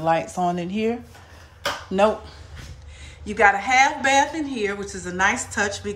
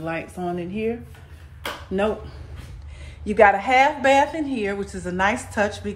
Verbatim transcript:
Lights on in here. Nope. You got a half bath in here, which is a nice touch because